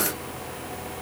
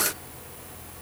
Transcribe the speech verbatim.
(no speech)